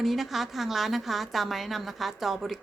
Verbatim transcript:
วันนี้นะคะทางร้านนะคะจะมาแนะนำนะคะจอบริ